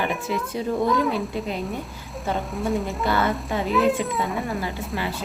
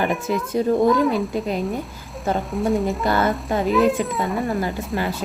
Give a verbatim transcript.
അടച്ച് വെച്ച് ഒരു ഒരു മിനിറ്റ് കഴിഞ്ഞ് തുറക്കുമ്പോൾ നിങ്ങൾക്ക് ആ തവി വെച്ചിട്ട് തന്നെ നന്നായിട്ട് സ്മാഷ്